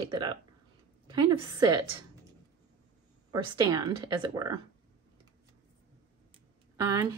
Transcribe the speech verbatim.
take that out, kind of sit or stand, as it were, on